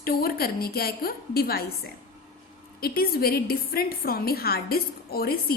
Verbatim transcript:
Store करने का एक डिवाइस है. It is very different from a hard disk और ए सी